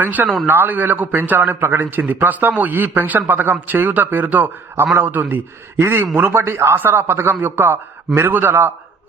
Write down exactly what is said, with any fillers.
Pension నాలుగు వేలకు పెంచాలని ప్రకటించింది. ప్రస్తుతం ఈ పెన్షన్ పథకం చేయూత పేరుతో అమలవుతుంది. ఇది మునుపటి ఆసరా పథకం యొక్క మెరుగుదల.